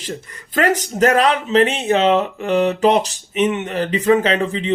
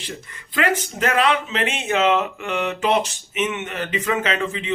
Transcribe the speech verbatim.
Friends, there are many uh, uh, talks in uh, different kind of videos